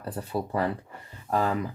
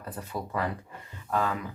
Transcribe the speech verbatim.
as a full plant. Um,